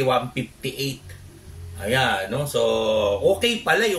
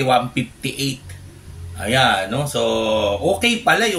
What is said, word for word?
one fifty-eight. Ayan, no? So, okay pala yung